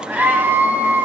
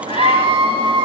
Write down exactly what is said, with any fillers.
(no speech)